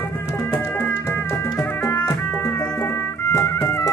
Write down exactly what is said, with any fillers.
(no speech)